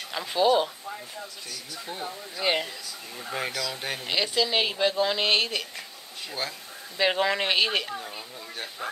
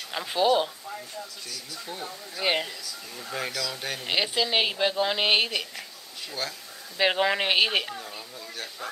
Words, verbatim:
I'm full. See, you full. Yeah. You better go on there and it's in there. You better go in there and eat it. What? You better go in there and eat it. No, I'm not eating that.